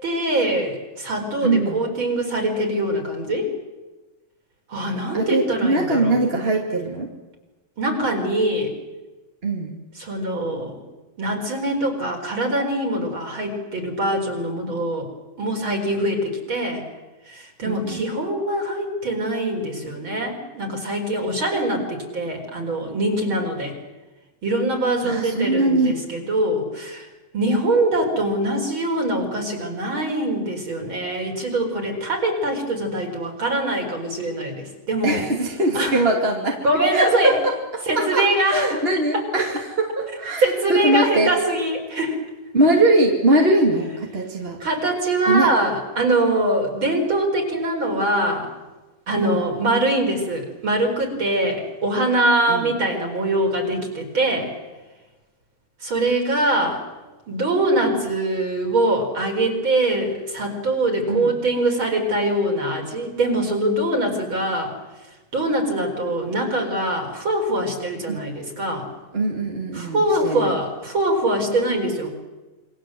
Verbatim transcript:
て、砂糖でコーティングされてるような感じ。あ、なんあ、て言ったえ、らいいんだ中に何かろ入ってるの？う。中に、うん。その、夏目とか体にいいものが入ってるバージョンのものも最近増えてきて、でも基うん。本は入ってないんですよね。なんか最近おしゃれになってきて、あの、人気なので、いろんなバージョンあ、出そてるんなに。んですけど、日本だと同じようなお菓子がないんですよね。一度これ食べた人じゃないとわからないかもしれないです。でも、全然わかんない。ごめんなさい。説明が、何？説ちょっと明が下手す待って。ぎ。丸い、丸いの形は。形な、は、あの、伝統的なのは、あうん、の、丸いんです。丸くて、お花みうん。たいな模様ができてて、それが、ドーナツを揚げて、砂糖でコーうん。ティングされたような味。でもそのドーナツが、ドーナツだと中がふわふわしてるじゃないですか。うんうんうんうん、ふわふしてる。わ、ふわふわしてないんですよ。